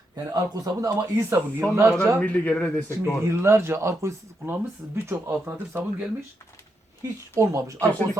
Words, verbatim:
Yani alkol sabunu ama iyi sabun. Yıllarca milli gelire destek. Şimdi doğru. Yıllarca alkol kullanmışsınız. Birçok alternatif sabun gelmiş. Hiç olmamış. Alkol sabunu